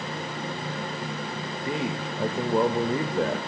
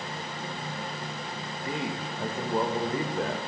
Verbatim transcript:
Steve, I think we'll believe that.